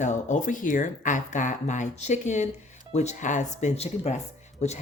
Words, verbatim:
So over here, I've got my chicken, which has been chicken breast, which